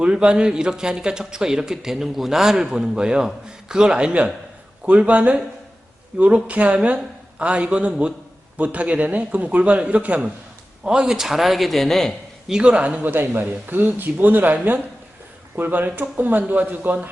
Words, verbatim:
골반을 이렇게 하니까 척추가 이렇게 되는구나를 보는 거예요. 그걸 알면 골반을 이렇게 하면 아 이거는 못, 못하게 되네. 그럼 골반을 이렇게 하면 어 이거 잘하게 되네. 이걸 아는 거다 이 말이에요. 그 기본을 알면 골반을 조금만 도와주건